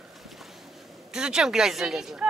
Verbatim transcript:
Ты зачем грязь залезла?